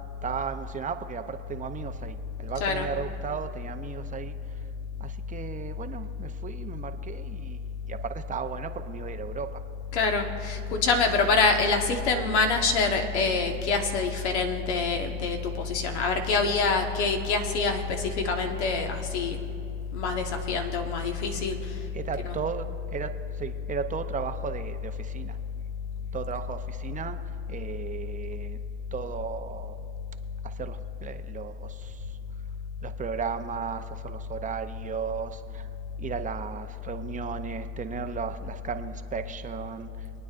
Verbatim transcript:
estaba emocionado porque aparte tengo amigos ahí. El barco claro. me había gustado, tenía amigos ahí. Así que bueno, me fui, me embarqué y, y aparte estaba bueno porque me iba a ir a Europa. Claro, escúchame, pero para el assistant manager, eh, ¿qué hace diferente de tu posición? A ver, ¿qué había, qué, qué hacías específicamente así más desafiante o más difícil? Era no... todo, era, sí, era todo trabajo de, de oficina, todo trabajo de oficina, eh, todo hacer los, los, los programas, hacer los horarios, ir a las reuniones, tener los, las cabin inspection,